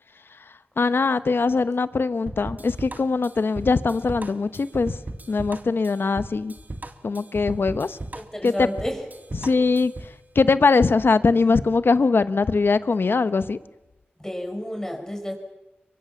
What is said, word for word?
Ana, te iba a hacer una pregunta. Es que como no tenemos, ya estamos hablando mucho y pues no hemos tenido nada así como que de juegos. ¿Qué te, Interesante. sí, ¿qué te parece? O sea, ¿te animas como que a jugar una trivia de comida o algo así? De una, desde